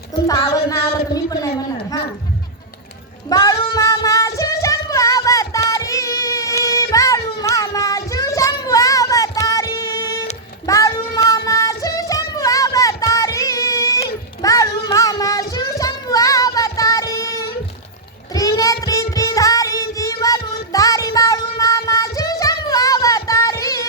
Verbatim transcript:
तुमचं आवाज नाही आला तर मी पण नाही म्हणणार. हा बाळू मामा शिवशंभू अवतारी, बाळू मामा शिवशंभू अवतारी, बाळू मामा शिवशंभू अवतारी, बाळू मामा शिवशंभू अवतारी, त्रिनेत्री त्रिधारी जीवन उद्धारी, बाळू मामा शिवशंभू अवतारी,